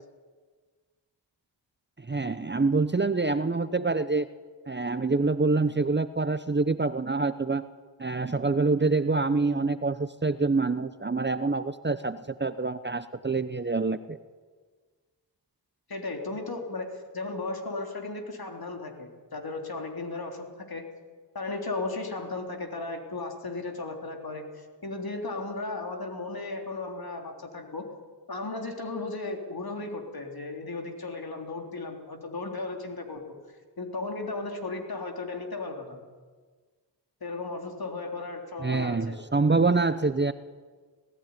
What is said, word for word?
হ্যাঁ, আমি বলছিলাম যে এমনও হতে পারে যে আহ, আমি যেগুলো বললাম সেগুলো করার সুযোগই পাবো না হয়তোবা। আহ, সকালবেলা উঠে দেখবো আমি অনেক অসুস্থ একজন মানুষ, আমার এমন অবস্থা, সাথে সাথে হয়তো আমাকে হাসপাতালে নিয়ে যাওয়ার লাগবে। সেটাই, তুমি তো মানে যেমন বয়স্ক মানুষরা কিন্তু একটু সাবধান থাকে, যাদের হচ্ছে অনেকদিন ধরে অসুখ থাকে তারা নিশ্চয়ই অবশ্যই সাবধান থাকে, তারা একটু আস্তে ধীরে চলাফেরা করে। কিন্তু যেহেতু আমরা আমাদের মনে এখনো আমরা বাচ্চা থাকবো, তো আমরা চেষ্টা করবো যে ঘোরাঘুরি করতে, যে এদিক ওদিক চলে গেলাম, দৌড় দিলাম, হয়তো দৌড় দেওয়ার চিন্তা করবো। কিন্তু তখন কিন্তু আমাদের শরীরটা হয়তো এটা নিতে পারবে না, তো এরকম অসুস্থ হয়ে পড়ার সম্ভাবনা হ্যাঁ, আছে। সম্ভাবনা আছে যে